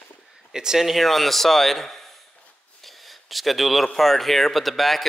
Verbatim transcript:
It's in here on the side. Just got to do a little part here, but the back